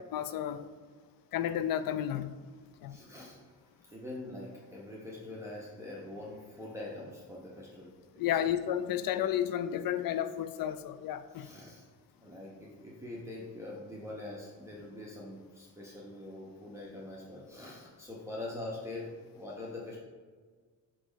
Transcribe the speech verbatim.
also conducted in the Tamil Nadu. Yeah. Even like every festival has their own food items for the festival Yeah, each itself. one festival, each one different kind of foods also. Yeah. Like if, if we take uh, Diwali, as there will be some special uh, food item as well. So for us, our state, whatever the festival